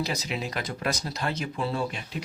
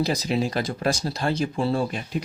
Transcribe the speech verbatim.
संख्या श्रेणी का जो प्रश्न था ये पूर्ण हो गया। ठीक है।